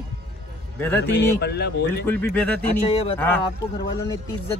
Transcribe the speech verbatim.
बेइज्जती नहीं, बिल्कुल भी बेइज्जती नहीं। ये बताओ, आपको घर वालों ने इतनी इज्जत